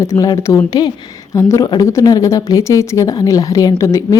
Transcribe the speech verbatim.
బతిమలాడుతూ ఉంటే అందరూ అడుగుతున్నారు కదా ప్లే చేయొచ్చు కదా అని లహరి అంటుంది.